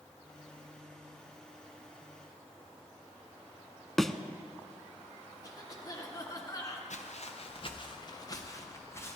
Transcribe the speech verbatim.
(no speech)